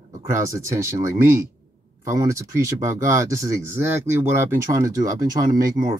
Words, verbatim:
a crowd's attention like me. If I wanted to preach about God, this is exactly what I've been trying to do. I've been trying to make more